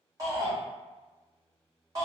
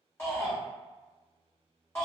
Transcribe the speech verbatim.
(no speech)